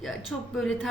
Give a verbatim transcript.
Ya çok böyle